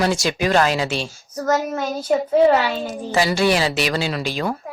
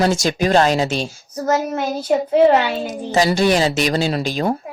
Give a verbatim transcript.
అని చెప్పి వ్రాయినది. తండ్రి అయిన దేవుని నుండి